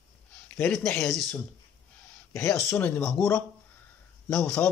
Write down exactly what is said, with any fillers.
فيا ريت نحيي هذه السنة. إحياء السنن اللي مهجورة له ثواب